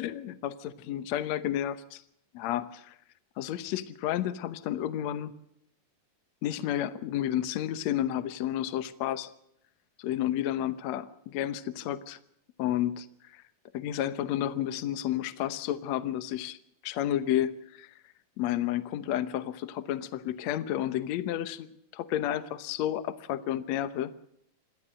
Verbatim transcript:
Hab so den Jungler genervt. Ja, also richtig gegrindet habe ich dann irgendwann nicht mehr irgendwie den Sinn gesehen. Dann habe ich immer nur so Spaß, so hin und wieder mal ein paar Games gezockt. Und da ging es einfach nur noch ein bisschen zum Spaß zu haben, dass ich Jungle gehe, mein, mein Kumpel einfach auf der Toplane zum Beispiel campe und den gegnerischen Toplaner einfach so abfacke und nerve.